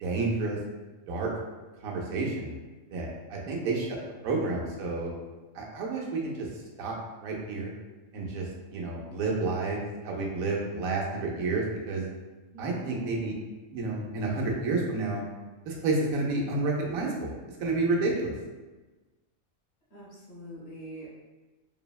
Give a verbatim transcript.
dangerous, dark conversation that I think they shut the program. So I, I wish we can just stop right here and just, you know, live lives how we've lived the last hundred years because I think maybe, you know, in a hundred years from now, this place is going to be unrecognizable. It's going to be ridiculous.